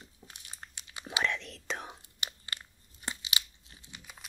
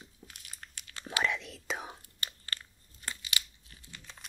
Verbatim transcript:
moradito.